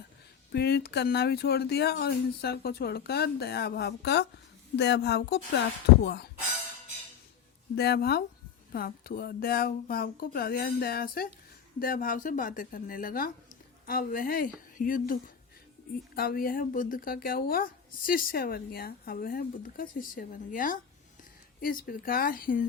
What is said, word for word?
पीड़ित करना भी छोड़ दिया और हिंसा को छोड़कर दया भाव का दया भाव को प्राप्त हुआ। दया भाव प्राप्त हुआ दया भाव को प्राप्त यानी दया से दया भाव से बातें करने लगा। अब वह युद्ध अब यह बुद्ध का क्या हुआ, शिष्य बन गया। अब वह बुद्ध का शिष्य बन गया। इस प्रकार